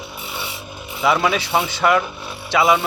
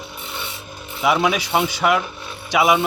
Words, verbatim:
তার মানে সংসার চালানো